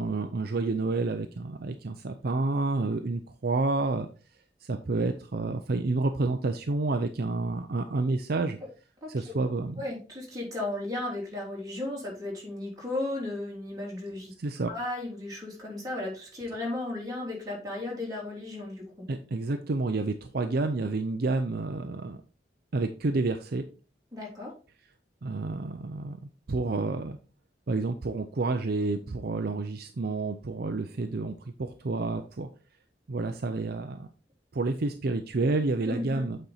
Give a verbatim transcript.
un, un joyeux Noël avec un, avec un sapin, euh, une croix, ça peut être euh, enfin, une représentation avec un, un, un message, que okay. ce soit... Euh, ouais, tout ce qui était en lien avec la religion, ça peut être une icône, une image de vitrail ou des choses comme ça, voilà, tout ce qui est vraiment en lien avec la période et la religion du coup. Exactement, il y avait trois gammes, il y avait une gamme euh, avec que des versets. D'accord. Euh, pour... Euh, Par exemple, pour encourager, pour l'enregistrement, pour le fait de on prie pour toi, pour voilà, ça avait, pour l'effet spirituel, il y avait la gamme